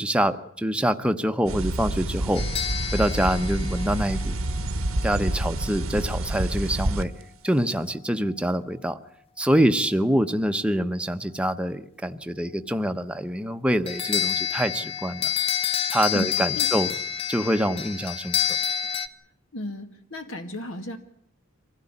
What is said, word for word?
下就是下课之后或者放学之后回到家，你就闻到那一股家里炒制在炒菜的这个香味，就能想起这就是家的味道。所以食物真的是人们想起家的感觉的一个重要的来源，因为味蕾这个东西太直观了，它的感受就会让我们印象深刻。嗯，那感觉好像